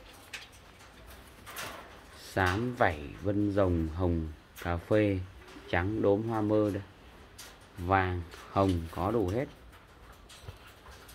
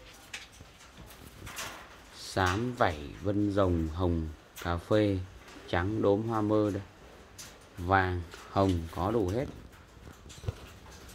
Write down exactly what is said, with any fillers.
Xám vảy vân rồng hồng cà phê, trắng đốm hoa mơ đây, vàng hồng có đủ hết.